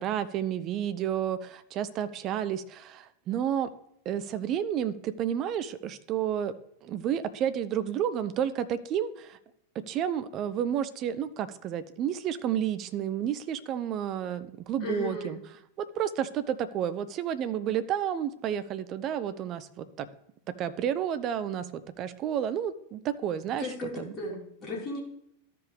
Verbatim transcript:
фотографиями, видео, часто общались. Но, э, со временем ты понимаешь, что вы общаетесь друг с другом только таким, чем, э, вы можете, ну, как сказать, не слишком личным, не слишком, э, глубоким. Мгм. Вот просто что-то такое. Вот сегодня мы были там, поехали туда, вот у нас вот так такая природа, у нас вот такая школа. Ну, такое, То знаешь, есть как-то, что-то. э, рафини